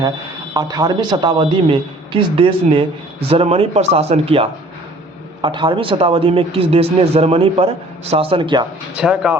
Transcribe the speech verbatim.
है अठारहवीं शताब्दी में किस देश ने जर्मनी पर शासन किया? अठारहवीं शताब्दी में किस देश ने जर्मनी पर शासन किया? छः का